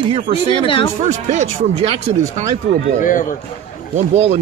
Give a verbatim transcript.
Here for Santa Cruz. First pitch from Jackson is high for a ball. One ball and